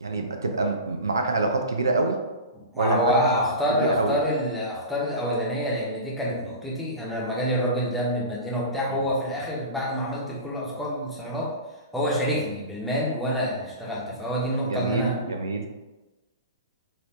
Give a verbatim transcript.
يعني يبقى تبقى معاك علاقات كبيره قوي، ما ولا هو معاك علاقات اختار قليله اختار قوي؟ ال- اختار الاولانيه، لان دي كانت نقطتي. انا لما جالي الراجل ده من المدينه وبتاع، هو في الاخر بعد ما عملت كل اذكار السيارات هو شاركني بالمال وانا اللي اشتغلت، فهو دي النقطه اللي جميل انا جميل.